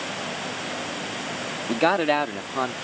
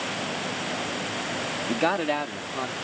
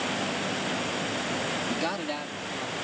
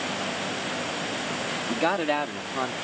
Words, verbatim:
We got it out in a hunt.